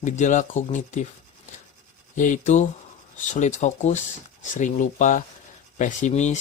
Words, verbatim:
gejala kognitif, yaitu sulit fokus, sering lupa, pesimis,